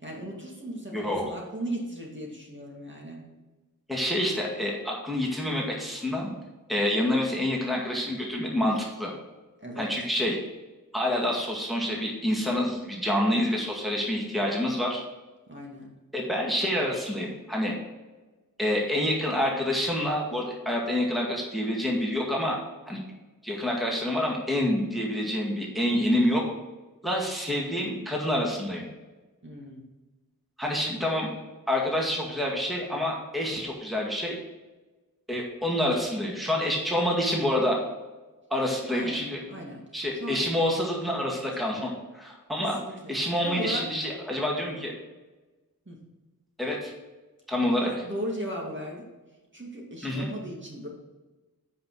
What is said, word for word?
Yani unutursun bu sefer aslında Yok. aklını yitirir diye düşünüyorum yani. Ya, şey, işte, eee, aklını yitirmemek açısından, eee, yanına mesela en yakın arkadaşını götürmek mantıklı. Hani, Evet. çünkü şey, hâlâ daha sos sonuçta bir insanız, bir canlıyız ve sosyalleşmeye ihtiyacımız var. Aynen. E, ben şey arasındayım, hani, eee, en yakın arkadaşımla bu arada hayatta en yakın arkadaşım diyebileceğim biri yok ama, hani, yakın arkadaşlarım var ama en diyebileceğim bir en yenim yok. La sevdiğim kadın arasındayım. Hımm. Hani, şimdi tamam, arkadaş çok güzel bir şey ama eş de çok güzel bir şey. Eee, onun arasındayım. Şu an eşim hiç olmadığı için bu arada arasındayım. Aynen, Çünkü aynen. şey, Şu eşim an olsa zaten arasında kalmam. Ama kesinlikle. eşim Tam olmayınca şimdi olarak şey, acaba diyorum ki Hıh. Evet, tam olarak. Do doğru cevabı verdin. Çünkü Hı eşin hı. olmadığı için bö